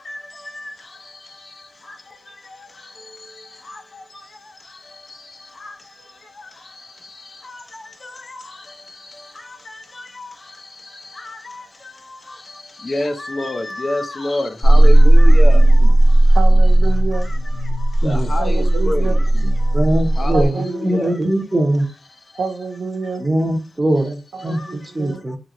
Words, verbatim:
Yes, Lord. Yes, Lord. Hallelujah. Hallelujah. The highest praise. Hallelujah. Hallelujah. Yes, Lord. Thank you, Jesus.